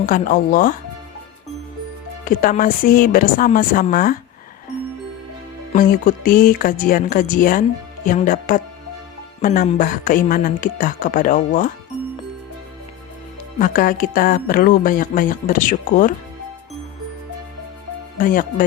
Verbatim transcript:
Kan Allah, kita masih bersama-sama mengikuti kajian-kajian yang dapat menambah keimanan kita kepada Allah. Maka kita perlu banyak-banyak bersyukur, banyak